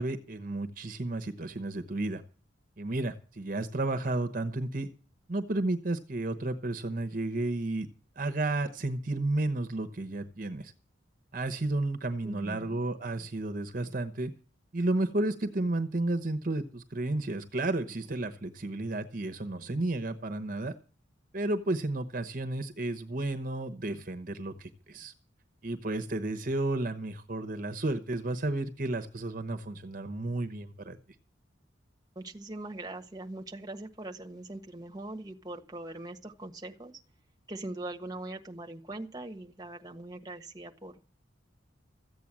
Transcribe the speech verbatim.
en muchísimas situaciones de tu vida. Y mira, si ya has trabajado tanto en ti, no permitas que otra persona llegue y haga sentir menos lo que ya tienes. Ha sido un camino largo, ha sido desgastante, y lo mejor es que te mantengas dentro de tus creencias. Claro, existe la flexibilidad y eso no se niega para nada, pero pues en ocasiones es bueno defender lo que crees. Y pues te deseo la mejor de las suertes, vas a ver que las cosas van a funcionar muy bien para ti. Muchísimas gracias, muchas gracias por hacerme sentir mejor y por proveerme estos consejos que sin duda alguna voy a tomar en cuenta y la verdad muy agradecida por,